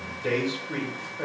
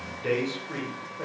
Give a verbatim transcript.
days free.